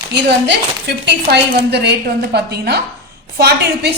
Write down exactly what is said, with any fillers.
இது வந்து fifty five வந்து ரேட் வந்து பார்த்தீங்கன்னா ஃபார்ட்டி ருபீஸ்